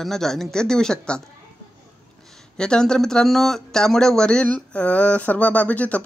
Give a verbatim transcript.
त्यांना जॉईनिंग ते देऊ शकतात। याच्यानंतर मित्रांनो त्यामुळे वरील सर्व बाबीची